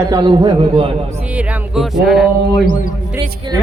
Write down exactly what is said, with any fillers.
ચાલુ હોય ભગવાન શ્રી રામ ગૌશાળા ત્રીસ કિલોમીટર